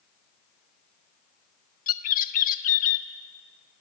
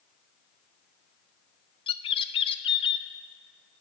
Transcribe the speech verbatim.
(no speech)